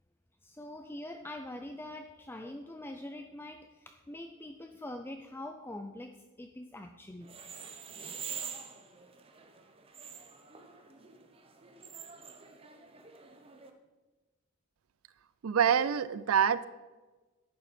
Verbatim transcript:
So here I worry that trying to measure it might make people forget how complex it is actually. Well, that's